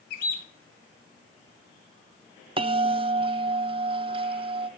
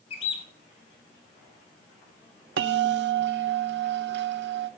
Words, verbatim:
(no speech)